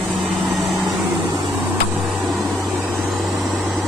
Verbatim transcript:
(no speech)